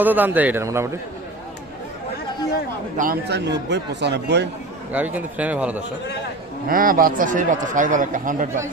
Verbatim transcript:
কত দাম দেয় এটার মোটামুটি? দাম চাই নব্বই পঁচানব্বই। গাড়ি কিন্তু ফ্রেমে ভালো দর্শক। হ্যাঁ বাচ্চা সেই বাচ্চা সাইবার একটা হান্ড্রেড বাচ্চা।